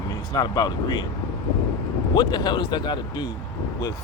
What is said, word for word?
I mean, it's not about agreeing. What the hell does that got to do with